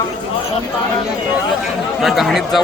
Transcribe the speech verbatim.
घाणीत जाऊ